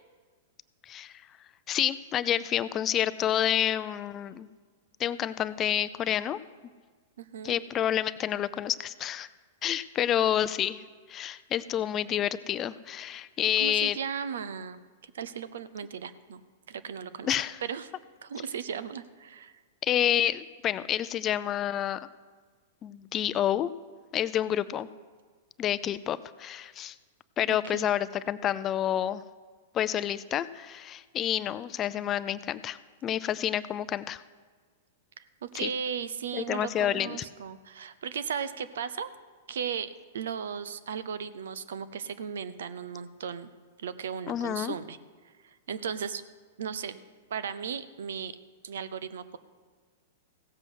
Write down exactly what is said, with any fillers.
Sí, ayer fui a un concierto de un, de un cantante coreano Ujú. que probablemente no lo conozcas, pero sí, estuvo muy divertido. ¿Cómo se Eh, llama? ¿Qué tal si lo conozco? Mentira, no, creo que no lo conozco, pero ¿cómo se llama? eh, bueno, él se llama D O, es de un grupo de K-pop, pero Ok. pues ahora está cantando pues solista y no, o sea, ese man me encanta, me fascina cómo canta, Ok, sí, sí, es no lo demasiado lindo. conozco. Porque ¿sabes qué pasa? Que los algoritmos como que segmentan un montón lo que uno Ujú. consume. Entonces, no sé, para mí, mi, mi algoritmo